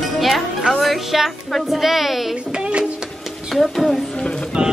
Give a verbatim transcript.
Yeah, our chef for today.